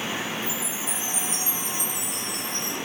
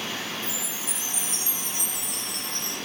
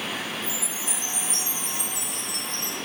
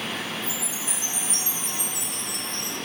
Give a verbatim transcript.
(no speech)